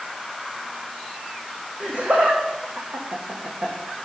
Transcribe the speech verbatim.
(no speech)